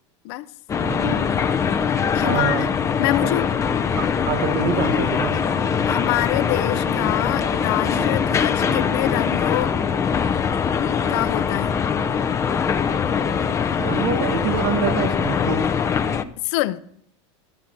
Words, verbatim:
बस। हिमा मैं पूछूं? हाँ तुम ही कर दो फिर अब। हमारे देश का राष्ट्र ध्वज कितने रंगों का होता है? वो दिमाग में था इसमें। सुन,